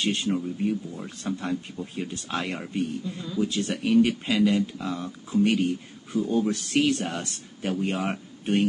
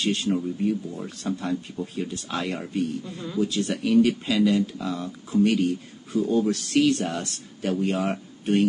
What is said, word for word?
Institutional Review Board. Sometimes people hear this I R B, mm-hmm. which is an independent uh, committee who oversees us that we are doing